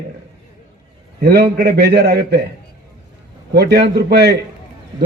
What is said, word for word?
ಎಲ್ಲೋ ಒಂದ್ ಕಡೆ ಬೇಜಾರಾಗುತ್ತೆ. ಕೋಟ್ಯಾಂತರ ರೂಪಾಯಿ